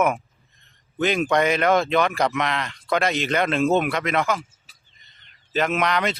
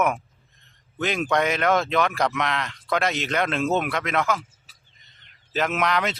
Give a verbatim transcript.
วิ่งไปแล้วย้อนกลับมาก็ได้อีกแล้วหนึ่งอุ้มครับพี่น้องยังมาไม่